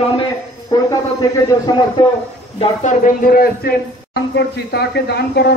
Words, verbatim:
আমি কলকাতা থেকে যে সমস্ত ডাক্তার বন্ধুরা এসেছেন দান করছি তাকে দান করার